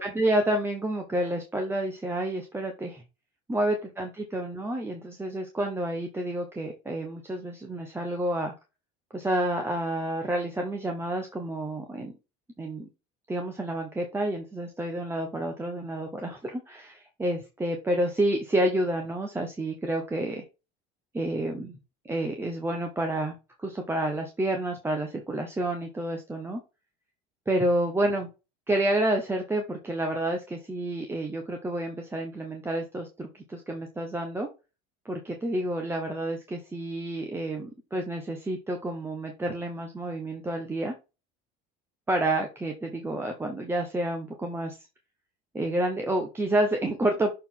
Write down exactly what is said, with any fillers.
repente ya también como que la espalda dice: "Ay, espérate, muévete tantito", ¿no? Y entonces es cuando ahí te digo que, eh, muchas veces me salgo a, pues, a a realizar mis llamadas como en en, digamos, en la banqueta, y entonces estoy de un lado para otro, de un lado para otro. Este, pero sí sí ayuda, ¿no? O sea, sí creo que, em, eh, es bueno para, justo para las piernas, para la circulación y todo esto, ¿no? Pero bueno, quería agradecerte porque la verdad es que sí, eh, yo creo que voy a empezar a implementar estos truquitos que me estás dando, porque te digo, la verdad es que sí, eh, pues necesito como meterle más movimiento al día para que, te digo, ah, cuando ya sea un poco más eh, grande o quizás en corto